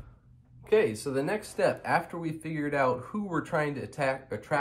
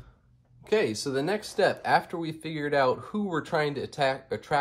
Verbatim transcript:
Okay, so the next step, after we figured out who we're trying to attack, attract